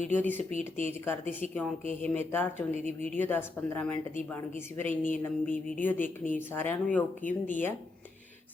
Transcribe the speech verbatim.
Video ਦੀ speed ਤੇਜ਼ ਕਰਦੀ ਸੀ ਕਿਉਂਕਿ ਇਹ ਮਹਿਤਾਰ ਚੌਂਦੀ ਦੀ ਵੀਡੀਓ ਦਸ ਪੰਦਰਾਂ ਮਿੰਟ ਦੀ ਬਣ ਗਈ ਸੀ। ਫਿਰ ਇੰਨੀ ਲੰਬੀ ਵੀਡੀਓ ਦੇਖਣੀ ਸਾਰਿਆਂ ਨੂੰ ਹੀ ਔਖੀ ਹੁੰਦੀ ਆ।